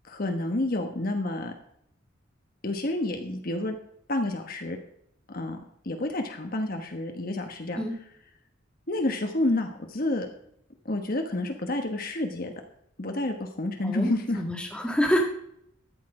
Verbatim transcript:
可能有那么有些人也比如说半个小时，嗯，也不会太长，半个小时一个小时这样、嗯、那个时候脑子我觉得可能是不在这个世界的，不在这个红尘中、哦、怎么说